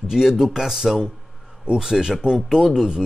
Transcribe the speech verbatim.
de educação, ou seja, com todos